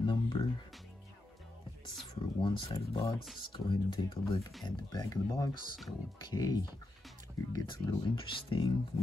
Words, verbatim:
number. It's for one side of the box. Let's go ahead and take a look at the back of the box. Okay, here it gets a little interesting.